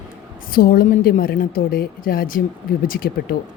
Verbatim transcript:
സോളമൻ്റെ മരണത്തോടെ രാജ്യം വിഭജിക്കപ്പെട്ടു.